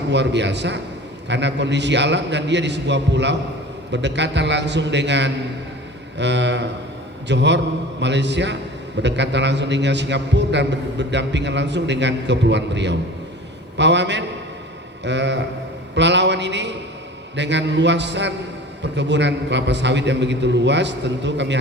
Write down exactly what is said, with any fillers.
luar biasa karena kondisi alam dan dia di sebuah pulau berdekatan langsung dengan uh, Johor, Malaysia, berdekatan langsung dengan Singapura dan berdampingan langsung dengan Kepulauan Riau. Pak Wamen, uh, Pelalawan ini dengan luasan perkebunan kelapa sawit yang begitu luas, tentu kami